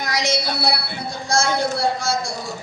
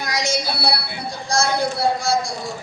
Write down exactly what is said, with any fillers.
Assalamualaikum warahmatullahi wabarakatuh.